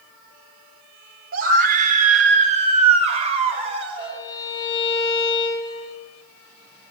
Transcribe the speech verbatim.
(no speech)